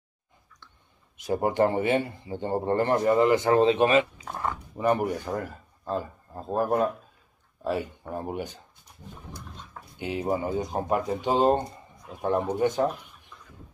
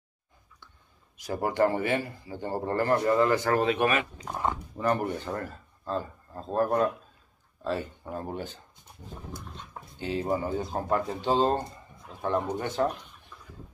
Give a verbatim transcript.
Se porta muy bien, no tengo problema. Voy a darles algo de comer. Una hamburguesa, venga. Ahora, a jugar con la... Ahí, con la hamburguesa. Y bueno, ellos comparten todo. Esta es la hamburguesa.